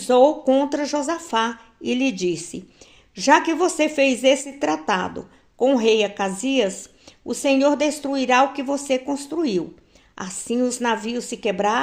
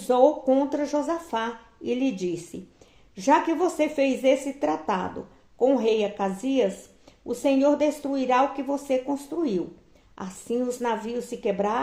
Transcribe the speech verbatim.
usou contra Josafá e lhe disse: já que você fez esse tratado com o rei Acasias, o Senhor destruirá o que você construiu. Assim os navios se quebraram